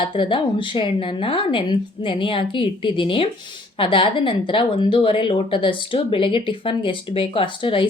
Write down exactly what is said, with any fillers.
ಪಾತ್ರದ ಹುಣಸೆಹಣ್ಣನ್ನು ನೆನ್ ನೆನೆ ಹಾಕಿ ಇಟ್ಟಿದ್ದೀನಿ. ಅದಾದ ನಂತರ ಒಂದೂವರೆ ಲೋಟದಷ್ಟು ಬೆಳಗ್ಗೆ ಟಿಫನ್ಗೆ ಎಷ್ಟು ಬೇಕೋ ಅಷ್ಟು ರೈಸ್